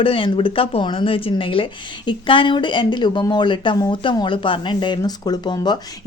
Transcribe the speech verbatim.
എവിടുക്കാ പോകണമെന്ന് വെച്ചിട്ടുണ്ടെങ്കിൽ ഇക്കാനോട് എൻ്റെ ലുബമോൾ ഇട്ട മൂത്ത മോള് പറഞ്ഞിട്ടുണ്ടായിരുന്നു സ്കൂളിൽ പോകുമ്പോൾ